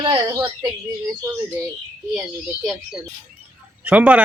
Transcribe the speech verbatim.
প্রত্যেক দিন ছবি দেয়, কি আমি দেখি একসাথে সোমবার